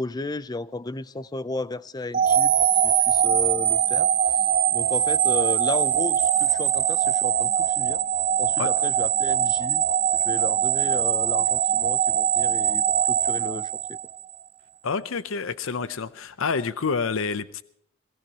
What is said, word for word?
projet, j'ai encore deux mille cinq cents euros à verser à Engie pour qu'ils puissent euh, le faire. Donc en fait, euh, là en gros, ce que je suis en train de faire, c'est que je suis en train de tout finir. Ensuite, ouais. après, je vais appeler Engie, je vais leur donner euh, l'argent qui manque, ils vont venir et ils vont clôturer le chantier, quoi. Ok, ok, excellent, excellent. Ah, et du coup, euh, les, les petites